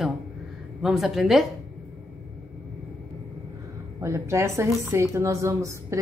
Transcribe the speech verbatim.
Então, vamos aprender? Olha, para essa receita nós vamos